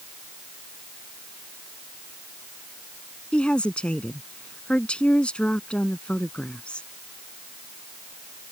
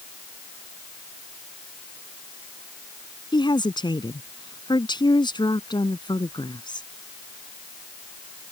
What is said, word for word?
He hesitated. Her tears dropped on the photographs.